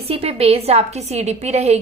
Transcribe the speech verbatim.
इसी पे बेस्ड आपकी सी डी पी रहेगी।